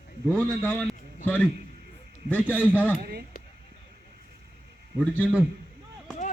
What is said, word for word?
दोन धावा सॉरी बेचाळीस धावा पुढे चेंडू